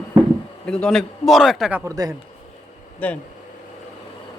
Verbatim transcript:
এটা কিন্তু অনেক বড় একটা কাপড়, দেখেন দেখেন